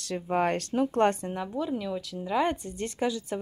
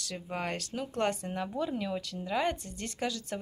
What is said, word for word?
Сшиваешь. Ну, классный набор, мне очень нравится. Здесь, кажется,